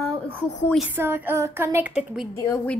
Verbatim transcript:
uh, who, who is uh, uh, connected with the, uh, with